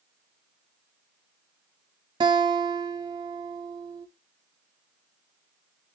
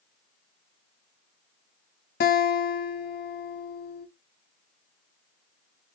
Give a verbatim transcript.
(no speech)